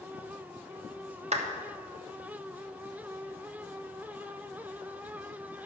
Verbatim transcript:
(no speech)